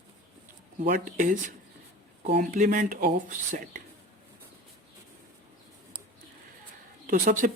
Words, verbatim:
What is complement of set? तो सबसे